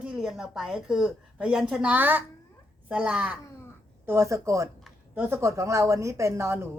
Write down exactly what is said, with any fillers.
ที่เรียนเราไปก็คือพยัญชนะสระตัวสะกดตัวสะกดของเราวันนี้เป็นนอหนู